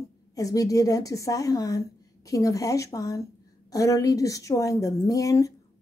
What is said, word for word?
as we did unto Sihon, king of Heshbon, utterly destroying the men,